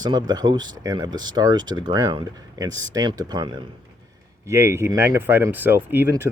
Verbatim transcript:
some of the host and of the stars to the ground, and stamped upon them. Yea, he magnified himself even to